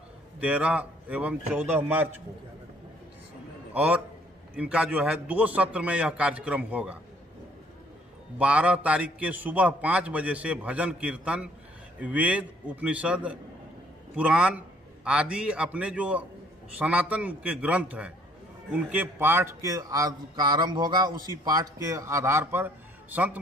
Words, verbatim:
तेरह एवं चौदह मार्च को, और इनका जो है दो सत्र में यह कार्यक्रम होगा। बारह तारीख के सुबह पाँच बजे से भजन कीर्तन, वेद, उपनिषद, पुराण आदि अपने जो सनातन के ग्रंथ हैं उनके पाठ के का आरंभ होगा। उसी पाठ के आधार पर संत